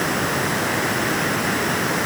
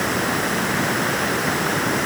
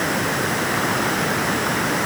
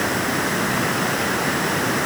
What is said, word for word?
(no speech)